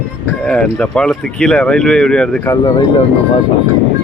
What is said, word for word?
இந்த பாலத்துக்கு கீழே ரயில்வே வழியாக இருக்குது. காலைல ரயிலில் வந்து பார்த்தோம்.